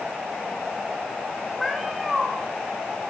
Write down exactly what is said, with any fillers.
(no speech)